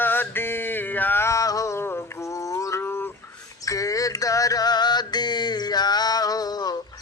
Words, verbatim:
दिया हो गुरु के दर दिया हो।